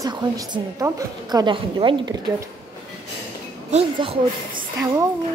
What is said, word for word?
закончится на том, когда Хагиваги придет. Он заходит в столовую.